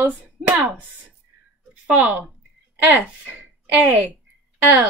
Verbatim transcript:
Mouse, fall, F, A, L.